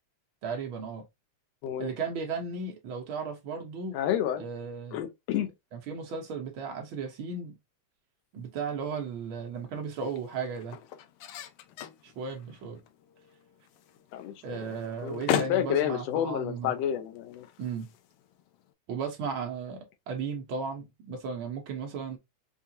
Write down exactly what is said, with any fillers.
تقريبا اه. و... اللي كان بيغني لو تعرف برضو، ايوه. آه كان في مسلسل بتاع آسر ياسين، بتاع اللي هو ال- لما كانوا بيسرقوا حاجة ده، مش مهم مش مهم. لا، مش آه وإيه مش تاني فاكر يعني، بسمع بس هو من طبعا؟ المدفعجية يعني. مم. وبسمع آه، قديم طبعا، مثلا يعني ممكن مثلا